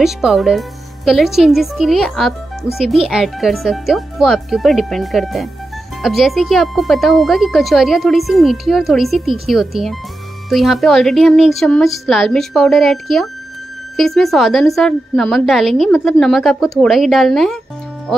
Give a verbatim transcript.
मिर्च powder. Colour changes के लिए आप उसे भी ऐड कर सकते हो, वो आपके ऊपर डिपेंड करता है। अब जैसे कि आपको पता होगा कि कचौरियाँ थोड़ी सी मीठी और थोड़ी सी तीखी होती हैं, तो यहाँ पे ऑलरेडी हमने एक चम्मच लाल मिर्च पाउडर ऐड किया। फिर इसमें स्वाद अनुसार नमक डालेंगे, मतलब नमक आपको थोड़ा ही डालना है